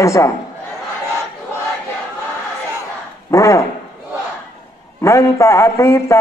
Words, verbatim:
Dua, mentaati